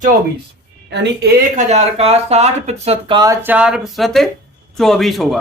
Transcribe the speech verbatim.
चौबीस, यानी एक हजार का साठ प्रतिशत का चार प्रतिशत चौबीस होगा।